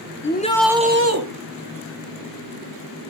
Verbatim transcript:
No!